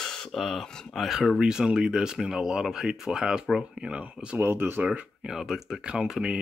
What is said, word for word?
uh, I heard recently there's been a lot of hate for Hasbro. You know, it's well deserved. You know, the the company